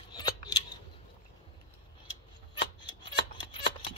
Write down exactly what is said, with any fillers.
(no speech)